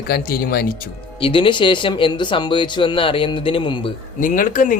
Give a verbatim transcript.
ക്കാൻ തീരുമാനിച്ചു. ഇതിനുശേഷം എന്തു സംഭവിച്ചുവെന്ന് അറിയുന്നതിന് മുമ്പ് നിങ്ങൾക്ക്